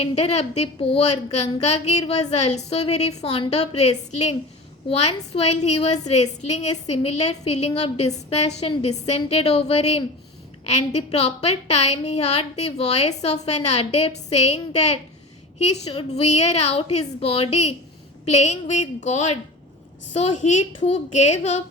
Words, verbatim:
Center of the poor, Gangagir was also very fond of wrestling. Once while he was wrestling, a similar feeling of dispassion descended over him. And the proper time he heard the voice of an adept saying that he should wear out his body playing with God. So he too gave up